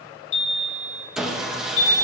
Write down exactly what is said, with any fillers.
(no speech)